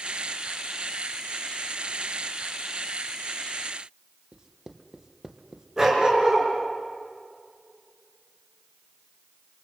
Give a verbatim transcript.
(no speech)